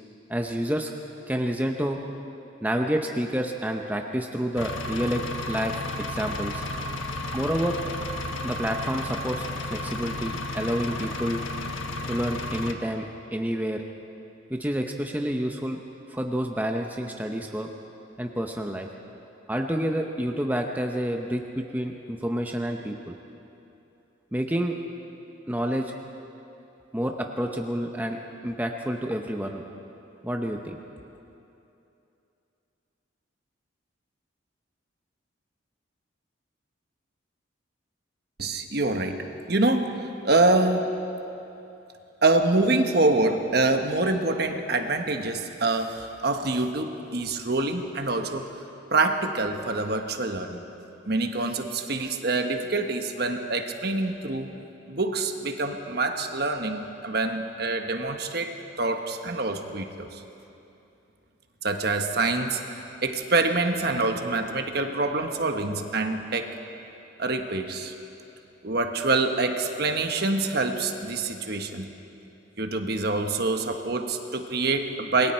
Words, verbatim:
as users can listen to navigate speakers and practice through the real life examples. Moreover, the platform supports flexibility, allowing people to learn anytime, anywhere, which is especially useful for those balancing studies, work, and personal life. Altogether, YouTube acts as a bridge between information and people, making knowledge more approachable and impactful to everyone. What do you think? You're right. You know, uh, uh, moving forward, uh, more important advantages uh, of the YouTube is rolling and also practical for the virtual learning. Many concepts face uh, difficulties when explaining through books become much learning when uh, demonstrate thoughts and also videos such as science experiments and also mathematical problem solvings and tech repairs. Virtual explanations helps this situation. YouTube is also supports to create by